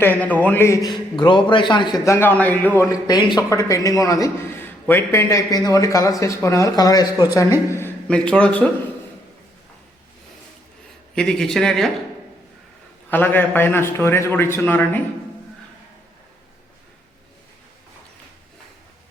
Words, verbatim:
ఏంటంటే ఓన్లీ గృహప్రవేశానికి సిద్ధంగా ఉన్న ఇల్లు, ఓన్లీ పెయింట్స్ ఒక్కటి పెండింగ్ ఉన్నది. వైట్ పెయింట్ అయిపోయింది, ఓన్లీ కలర్స్ వేసుకునే వాళ్ళు కలర్ వేసుకోవచ్చు అండి. మీరు చూడవచ్చు, ఇది కిచెన్ ఏరియా, అలాగే పైన స్టోరేజ్ కూడా ఇచ్చున్నారండి.